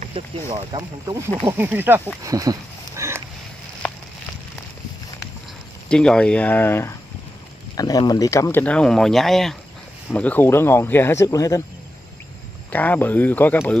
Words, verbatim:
Tức chứ ngồi cắm không trúng buồn gì đâu. Chứ rồi à, anh em mình đi cắm trên đó mà mồi nhái á, mà cái khu đó ngon ghê hết sức luôn hết Tính. Cá bự, có cá bự